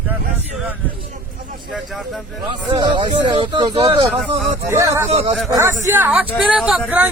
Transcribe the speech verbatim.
Россия, Россия, открой.